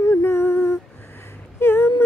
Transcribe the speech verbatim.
(no speech)